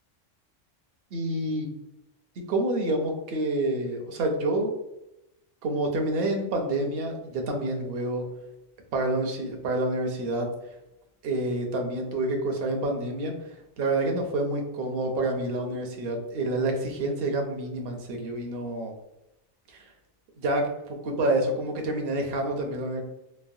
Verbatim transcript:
Y, y cómo digamos que, o sea, yo como terminé en pandemia, ya también luego para la, universi- para la universidad eh, también tuve que cursar en pandemia. La verdad que no fue muy cómodo para mí la universidad. Eh, la, la exigencia era mínima en serio y no, ya por culpa de eso como que terminé dejando también la universidad.